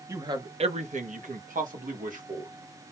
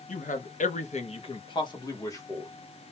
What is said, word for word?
You have everything you can possibly wish for.